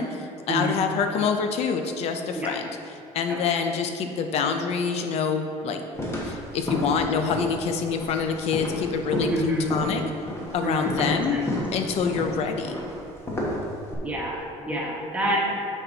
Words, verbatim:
I would have her come over too. It's just a friend. And then just keep the boundaries, you know, like if you want, no hugging and kissing in front of the kids. Keep it really platonic around them until you're ready. Yeah, yeah. That